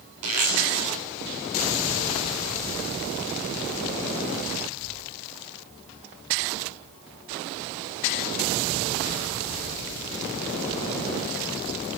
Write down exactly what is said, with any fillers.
(no speech)